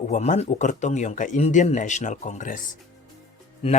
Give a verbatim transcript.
waman ukertong yong ka Indian National Congress.